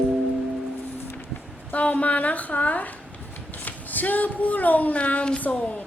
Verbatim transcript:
ต่อมานะคะชื่อผู้ลงนามส่ง